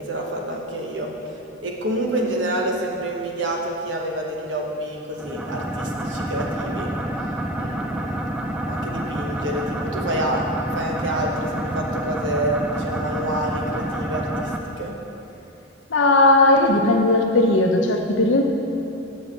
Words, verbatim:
Ce l'ho fatta anche io, e comunque in generale ho sempre invidiato chi aveva degli hobby così artistici, creativi, anche dipingere, tipo tu fai, fai anche altro, hai sempre fatto cose, diciamo, manuali, creative, artistiche. Ma io dipende dal periodo, certi periodi